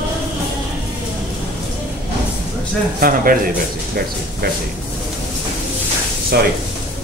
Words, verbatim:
हाँ हाँ बैठ जाइए बैठ जाइए बैठ जाइए बैठ जाइए सॉरी